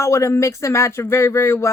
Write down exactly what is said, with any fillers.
would have mixed and matched very, very well.